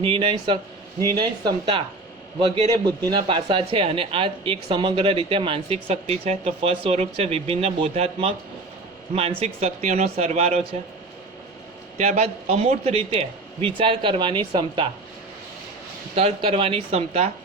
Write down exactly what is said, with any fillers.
નિર્ણય નિર્ણય ક્ષમતા વગેરે બુદ્ધિના પાસા છે અને આ એક સમગ્ર રીતે માનસિક શક્તિ છે. તો ફર્સ્ટ સ્વરૂપ છે વિભિન્ન બોધાત્મક માનસિક શક્તિઓનો સરવાળો છે. ત્યારબાદ અમૂર્ત રીતે વિચાર કરવાની ક્ષમતા, તર્ક કરવાની ક્ષમતા